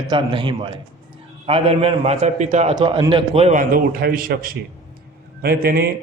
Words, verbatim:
નહીં મળે। આ દરમિયાન માતા પિતા અથવા અન્ય કોઈ વાંધો ઉઠાવી શકશે અને તેની